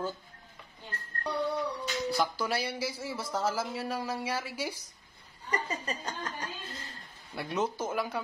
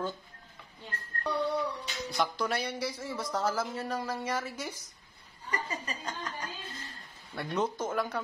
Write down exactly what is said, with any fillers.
Sakto na yun guys. Uy, basta alam nyo nang nangyari guys. Nagluto lang kami.